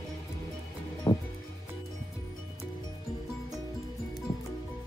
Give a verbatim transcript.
(no speech)